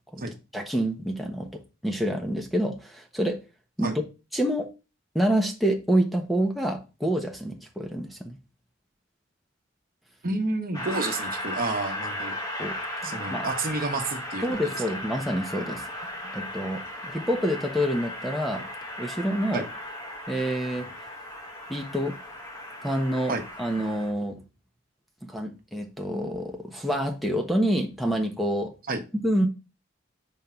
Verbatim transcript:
こうダキンみたいな音に種類あるんですけど、それどっちも鳴らしておいた方がゴージャスに聞こえるんですよね。うーん、ゴージャスに聞こえる。ああ、なるほど。そのまあ、厚みが増すっていうそうです、そうです。まさにそうです。えっと、ヒップホップで例えるんだったら、後ろの、はい、えー、ビート感の、はい、あのー、かんえっと、ふわーっていう音にたまにこう、はい、ブン